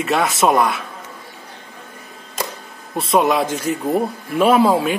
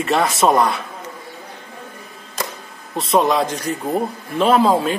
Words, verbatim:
Ligar solar. O solar desligou. Normalmente